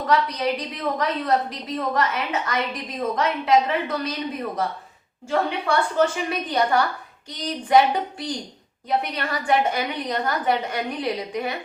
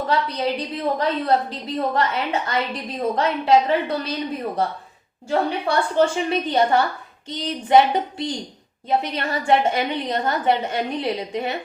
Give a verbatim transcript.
होगा, पीआईडी भी होगा, यूएफडी भी होगा एंड आईडी भी होगा, इंटेग्रल डोमेन भी होगा। जो हमने फर्स्ट क्वेश्चन में किया था कि जेड पी या फिर यहाँ जेड एन लिया था, जेड एन ही ले लेते हैं,